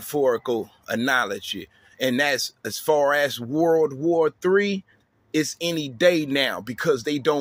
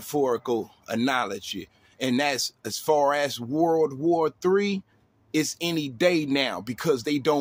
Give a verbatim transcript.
metaphorical analogy. And that's as far as World War Three, it's any day now, because they don't